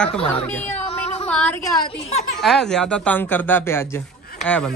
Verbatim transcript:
ਮਾਰ ਗਿਆ ਮੈਨੂੰ ਮਾਰ ਗਿਆ ਸੀ ਇਹ ਜ਼ਿਆਦਾ ਤੰਗ ਕਰਦਾ ਪਿਆ ਅੱਜ ਇਹ